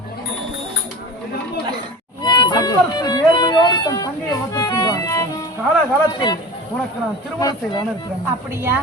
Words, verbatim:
நேர்மையோடு தன் தங்கையை வளர்த்திருக்கின்றான். காலகாலத்தில் உனக்கு நான் திருமணம் செய்தான இருக்கிறேன். அப்படியா?